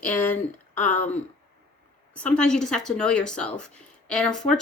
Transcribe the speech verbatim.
And um, sometimes you just have to know yourself. And unfortunately,